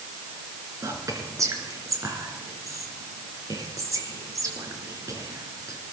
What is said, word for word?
Look into its eyes. It sees when we can't.